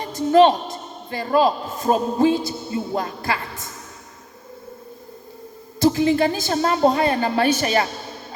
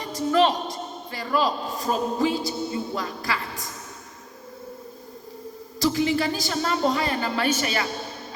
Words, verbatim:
not the rock from which you were cut. Tukilinganisha mambo haya na maisha ya